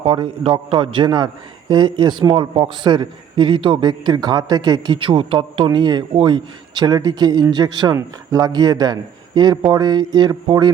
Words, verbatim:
পরে ডক্টর জেনার এই স্মল পক্সের পীড়িত ব্যক্তির ঘা থেকে কিছু তত্ত্ব নিয়ে ওই ছেলেটিকে ইঞ্জেকশন লাগিয়ে দেন। এরপরে এর পরি